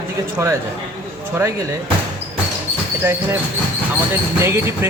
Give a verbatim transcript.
দিকে ছড়ায় যায়, ছড়ায় গেলে এটা এখানে আমাদের নেগেটিভ